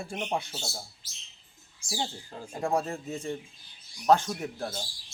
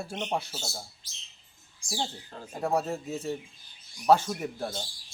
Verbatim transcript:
এর জন্য পাঁচশো টাকা, ঠিক আছে? এটা আমাদের দিয়েছে বাসুদেব দাদা।